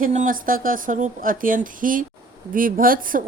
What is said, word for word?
छिन्नमस्ता का स्वरूप अत्यंत ही विभत्स